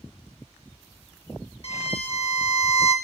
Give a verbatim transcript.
(no speech)